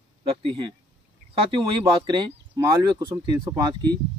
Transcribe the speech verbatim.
रखती हैं। साथियों वहीं बात करें मालवीय कुसुम तीन सौ पाँच की,